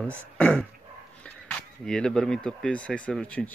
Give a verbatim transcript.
Yili bir ming to'qqiz yuz sakson uchinchi